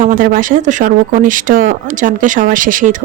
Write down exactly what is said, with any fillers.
আমাদের বাসায়, তো সর্বকনিষ্ঠ জনকে সবার শেষেই